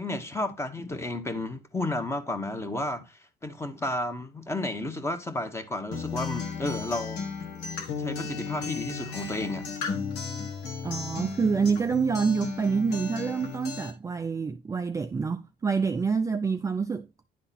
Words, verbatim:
เนี่ยชอบการที่ตัวเองเป็นผู้นำมากกว่าไหมหรือว่าเป็นคนตามอันไหนรู้สึกว่าสบายใจกว่าแล้วรู้สึกว่าเออเราใช้ประสิทธิภาพที่ดีที่สุดของตัวเองอะอ๋อคืออันนี้ก็ต้องย้อนยุคไปนิดนึงถ้าเริ่มต้นจากวัยวัยเด็กเนาะวัยเด็กเนี่ยจะมีความรู้สึก